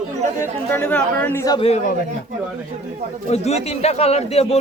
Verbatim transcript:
কোনটা থেকে কোনটা নেবে আপনারা নিজে ভেবে পাবেন না। ওই দুই তিনটা কালার দিয়ে